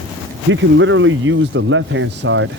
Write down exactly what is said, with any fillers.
he can literally use the left-hand side